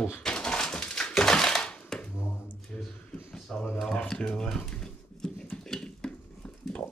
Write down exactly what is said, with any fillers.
Just solid off. Have to uh, pop